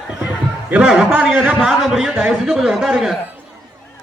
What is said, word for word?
இப்ப உட்காருங்க பார்க்க முடியும், தயவு செஞ்சு கொஞ்சம் உட்காருங்க.